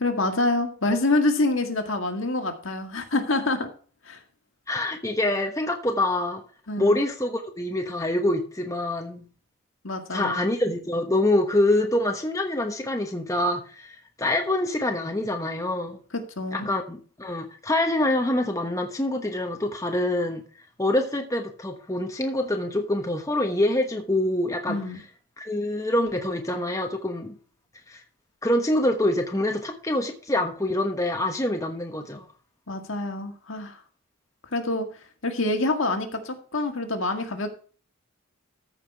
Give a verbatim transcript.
그래, 맞아요. 말씀해주신 게 진짜 다 맞는 것 같아요. 이게 생각보다 음, 머릿속으로도 이미 다 알고 있지만 잘 맞아요. 안 잊어지죠. 너무 그동안 십 년이라는 시간이 진짜 짧은 시간이 아니잖아요. 그쵸. 약간 어 사회생활을 하면서 만난 친구들이랑은 또 다른 어렸을 때부터 본 친구들은 쪼끔 더 서로 이해해 주고 약간 음, 그런 게 더 있잖아요. 쪼끔 그런 친구들을 또 이제 동네에서 찾기도 쉽지 않고 이런데 아쉬움이 남는 거죠. 맞아요. 아, 그래도 이렇게 얘기하고 나니까 조금 그래도 마음이 가볍,